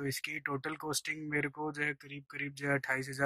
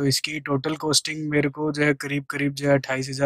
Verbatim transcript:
तो इसकी total costing मेरे को जो है करीब-करीब जो है अट्ठाईस हज़ार